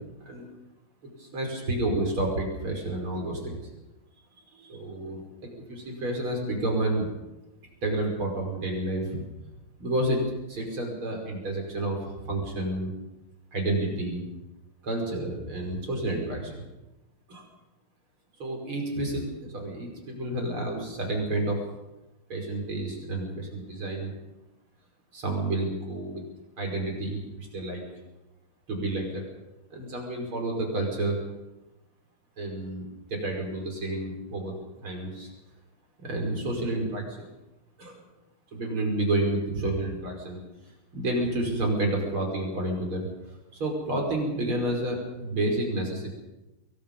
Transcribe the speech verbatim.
And it's nice to speak about this topic, fashion and all those things. So, like if you see, fashion has become an integral part of daily life because it sits at the intersection of function, identity, culture, and social interaction. So each person, sorry, each people will have certain kind of fashion taste and fashion design. Some will go with identity, which they like to be like that, and some will follow the culture and they try to do the same over times and social interaction. So people will be going with social interaction. They will choose some kind of clothing according to that. So clothing began as a basic necessity